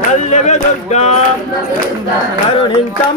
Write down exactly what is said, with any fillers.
తల్లివి దుర్గా కరుణించ